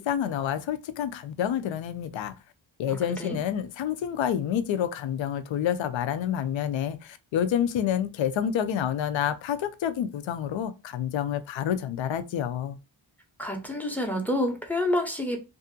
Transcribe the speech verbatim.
일상 언어와 솔직한 감정을 드러냅니다. 아, 예전 그래? 시는 상징과 이미지로 감정을 돌려서 말하는 반면에 요즘 시는 개성적인 언어나 파격적인 구성으로 감정을 바로 전달하지요. 같은 주제라도 표현 방식이